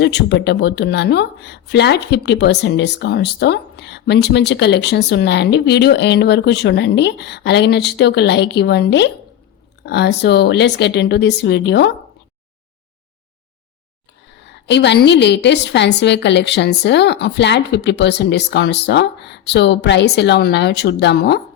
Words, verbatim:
చూపెట్టబోతున్నాను. Flat fifty percent డిస్కౌంట్స్తో మంచి మంచి collections ఉన్నాయండి. వీడియో ఎండ్ వరకు చూడండి. అలాగే నచ్చితే ఒక లైక్ ఇవ్వండి. So let's get in to this video. ఇవన్నీ latest fancy wear collections flat fifty percent డిస్కౌంట్స్తో. So price ఎలా ఉన్నాయో చూద్దాము.